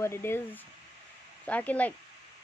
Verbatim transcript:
what it is, so I can like